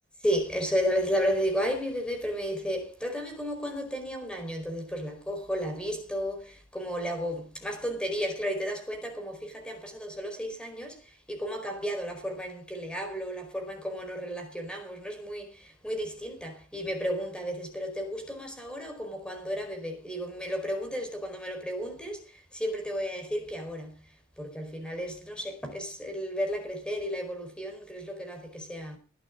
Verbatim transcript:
Sí, eso es, a veces la verdad digo, ay, mi bebé, pero me dice, trátame como cuando tenía un año. Entonces, pues la cojo, la visto, como le hago más tonterías, claro, y te das cuenta como, fíjate, han pasado solo seis años y cómo ha cambiado la forma en que le hablo, la forma en cómo nos relacionamos, ¿no? Es muy, muy distinta. Y me pregunta a veces, ¿pero te gusto más ahora o como cuando era bebé? Y digo, me lo preguntes esto, cuando me lo preguntes, siempre te voy a decir que ahora. Porque al final es, no sé, es el verla crecer y la evolución, que es lo que lo hace que sea